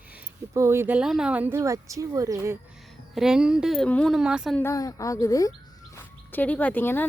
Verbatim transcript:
இப்போது இதெல்லாம் நான் வந்து வச்சு ஒரு ரெண்டு மூணு மாதம்தான் ஆகுது. செடி பார்த்திங்கன்னா